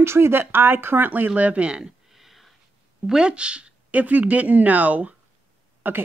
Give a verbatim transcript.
country that I currently live in, which, if you didn't know, okay,